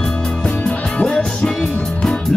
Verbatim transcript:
Well, she